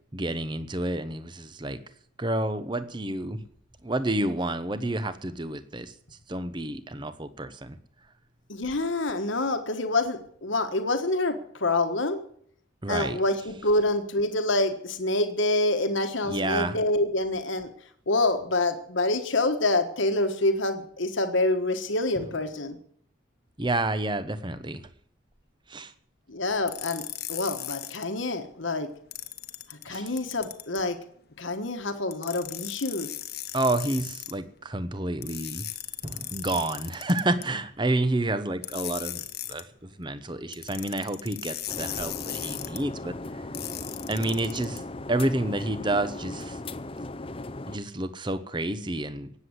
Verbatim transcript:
getting into it, and he was just like, "Girl, what do you, what do you want? What do you have to do with this? Don't be an awful person." Yeah, no, because it wasn't well, it wasn't her problem. Um, Right. what she put on Twitter like Snake Day, eh, National Snake Yeah. Day, and and well, but but it shows that Taylor Swift have, is a very resilient person. Yeah. Yeah. Definitely. Yeah, and well, but Kanye, like Kanye is a like Kanye have a lot of issues. Oh, he's like completely gone. I mean, he has like a lot of, of, of mental issues. I mean, I hope he gets the help that he needs, but I mean, it just everything that he does just just looks so crazy, and